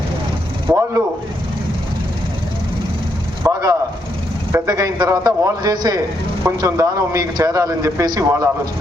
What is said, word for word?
వాళ్ళు బాగా పెద్దగా అయిన తర్వాత వాళ్ళు చేసే కొంచెం దానం మీకు చేరాలని చెప్పేసి వాళ్ళు ఆలోచన.